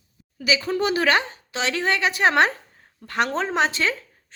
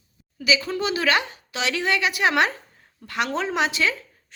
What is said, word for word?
দেখুন বন্ধুরা, তৈরি হয়ে গেছে আমার ভাঙল মাছের